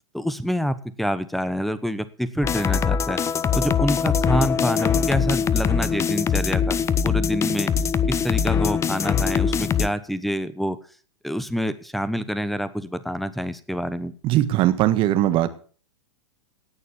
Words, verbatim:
तो उसमें आपके क्या विचार हैं? अगर कोई व्यक्ति फिट रहना चाहता है, तो जो उनका खान-पान है, वो कैसा लगना चाहिए दिनचर्या का? पूरे दिन में किस तरीका का वो खाना खाएँ? उसमें क्या चीज़ें वो अ, उसमें शामिल करें? अगर आप कुछ बताना चाहें इसके बारे में। जी, खान-पान की अगर मैं बात